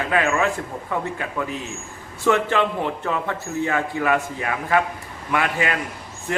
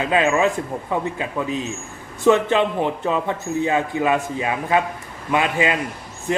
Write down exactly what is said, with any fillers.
ได้หนึ่งร้อยสิบหกเข้าพิกัดพอดีส่วนจอมโหดจอพัชริยากีฬาสยามนะครับมาแทน